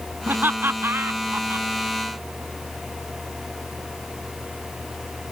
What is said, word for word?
(no speech)